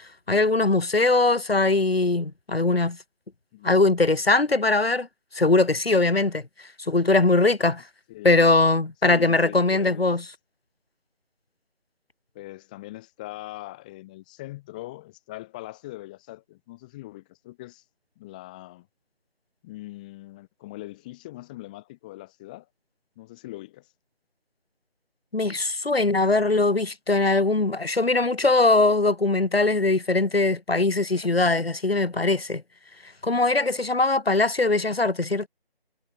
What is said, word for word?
¿Hay algunos museos? ¿Hay alguna, f- algo interesante para ver? Seguro que sí, obviamente. Su cultura es muy rica, Sí, pero para que sí, me sí, recomiendes pues, vos. pues también está en el centro, está el Palacio de Bellas Artes. No sé si lo ubicas, creo que es la, mm, como el edificio más emblemático de la ciudad. No sé si lo ubicas. Me suena haberlo visto en algún... Yo miro muchos documentales de diferentes países y ciudades, así que me parece. ¿Cómo era que se llamaba? Palacio de Bellas Artes, ¿cierto?